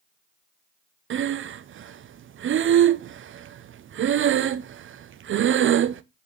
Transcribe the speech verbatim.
(no speech)